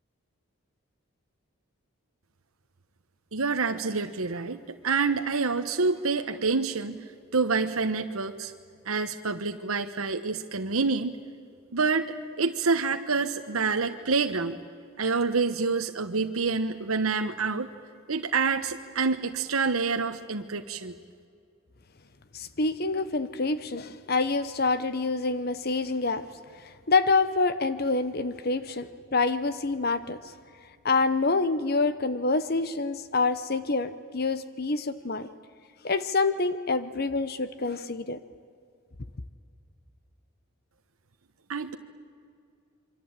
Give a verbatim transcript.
You're absolutely right. And I also pay attention to Wi Fi networks as public Wi Fi is convenient, but it's a hacker's ba- like playground. I always use a V P N when I'm out. It adds an extra layer of encryption. Speaking of encryption, I have started using messaging apps that offer end to end encryption. Privacy matters, and knowing your conversations are secure gives peace of mind. It's something everyone should consider. I